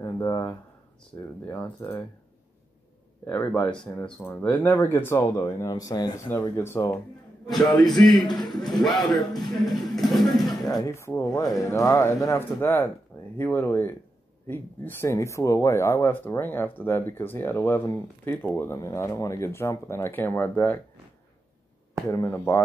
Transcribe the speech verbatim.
And, uh, let's see, the Deontay. Yeah, everybody's seen this one. But it never gets old, though, you know what I'm saying? It just never gets old. Charlie Z, Wilder. Yeah, he flew away, you know. I, and then after that, he literally, he, you've seen, he flew away. I left the ring after that because he had eleven people with him. You know, I didn't want to get jumped, but then I came right back, hit him in the body.